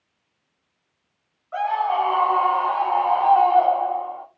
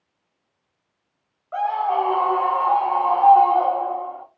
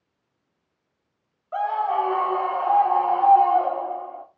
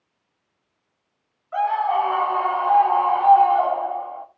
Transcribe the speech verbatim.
(no speech)